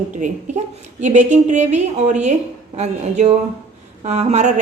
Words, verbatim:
Tray, ठीक है। ये बेकिंग ट्रे भी और ये जो हमारा